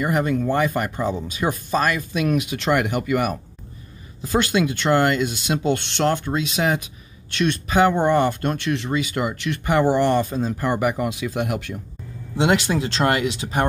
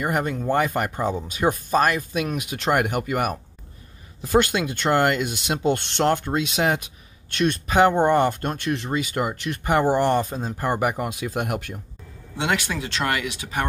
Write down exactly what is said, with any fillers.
You're having Wi-Fi problems. Here are five things to try to help you out. The first thing to try is a simple soft reset. Choose power off, don't choose restart. Choose power off and then power back on, see if that helps you. The next thing to try is to power